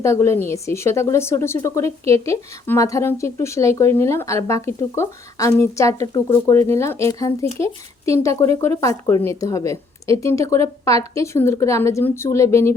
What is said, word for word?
সুতাগুলো নিয়েছি। সুতাগুলো ছোটো ছোটো করে কেটে মাথার অংশে একটু সেলাই করে নিলাম, আর বাকিটুকু আমি চারটা টুকরো করে নিলাম। এখান থেকে তিনটা করে করে পাট করে নিতে হবে। এই তিনটা করে পাটকে সুন্দর করে আমরা যেমন চুলে বেনি